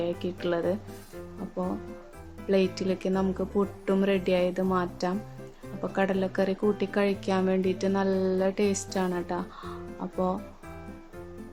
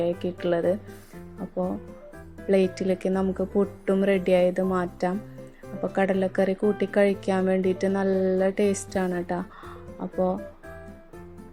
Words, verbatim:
ആക്കിയിട്ടുള്ളത്. അപ്പോൾ പ്ലേറ്റിലേക്ക് നമുക്ക് പുട്ടും റെഡിയായത് മാറ്റാം. അപ്പോൾ കടലക്കറി കൂട്ടി കഴിക്കാൻ വേണ്ടിയിട്ട് നല്ല ടേസ്റ്റാണ് കേട്ടോ. അപ്പോൾ